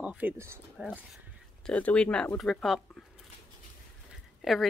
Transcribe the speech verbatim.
off either the, the weed mat would rip up every